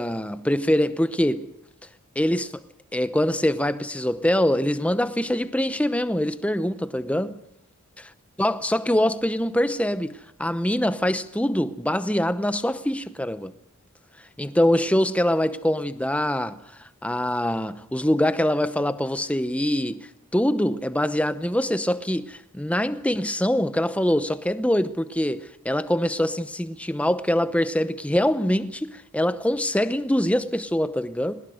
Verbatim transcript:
preferência, porque eles, é, quando você vai pra esses hotéis, eles mandam a ficha de preencher mesmo, eles perguntam, tá ligado? Só, só que o hóspede não percebe. A mina faz tudo baseado na sua ficha, caramba. Então, os shows que ela vai te convidar, a, os lugares que ela vai falar pra você ir, tudo é baseado em você. Só que na intenção, o que ela falou, só que é doido, porque ela começou a se sentir mal porque ela percebe que realmente ela consegue induzir as pessoas, tá ligado?